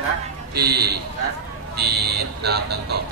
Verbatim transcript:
ที่ดีตามดังต่อ